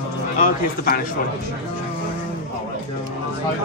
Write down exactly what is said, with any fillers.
Oh, okay, it's the Banished one.